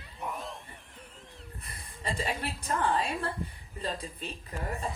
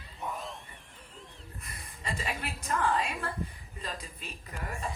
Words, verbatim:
And every time Ludovico